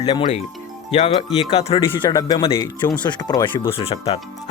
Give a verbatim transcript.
ल्यामुळे या एका थर्ड एसीच्या डब्यामध्ये चौसष्ट प्रवासी बसू शकतात।